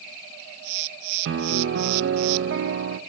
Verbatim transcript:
(no speech)